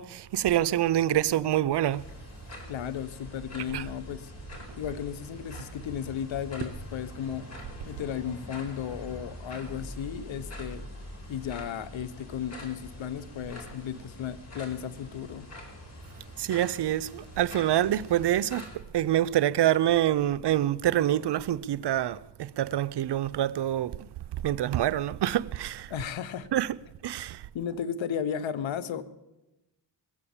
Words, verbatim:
y sería un segundo ingreso muy bueno. Claro, súper bien, ¿no? Pues igual con esos ingresos que tienes ahorita, igual puedes como meter algún fondo o algo así, este, y ya este, con, con esos planes puedes cumplir tus planes a futuro. Sí, así es. Al final, después de eso, eh, me gustaría quedarme en, en un terrenito, una finquita, estar tranquilo un rato mientras muero, ¿no? ¿Y no te gustaría viajar más o...?